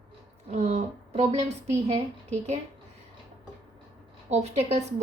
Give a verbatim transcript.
problems भी है, ठीक है, ऑब्स्टेकल्स